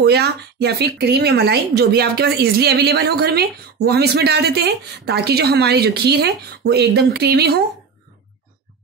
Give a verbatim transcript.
खोया या फिर क्रीम या मलाई जो भी आपके पास इजिली अवेलेबल हो घर में वो हम इसमें डाल देते हैं, ताकि जो हमारी जो खीर है वो एकदम क्रीमी हो